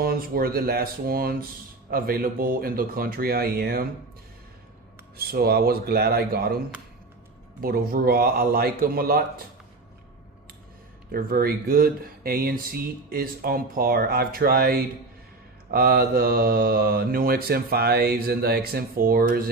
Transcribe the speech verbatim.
ones were the last ones available in the country I am, so I was glad I got them. But overall, I like them a lot. They're very good. A N C is on par. I've tried uh, the new X M fives and the X M fours